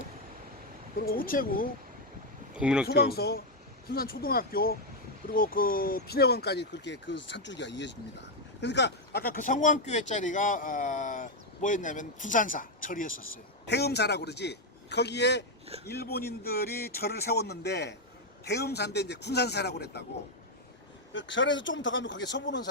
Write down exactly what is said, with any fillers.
그리고 우체국, 국민학교, 소방서, 순산초등학교, 그리고 그 비례원까지 그렇게 그 산줄기가 이어집니다. 그러니까 아까 그 성광교회 자리가 어, 뭐였냐면 군산사 절이었었어요. 대음사라고 그러지. 거기에 일본인들이 절을 세웠는데 대음사인데 이제 군산사라고 그랬다고. 절에서 좀 더 가면 거기에 서문원사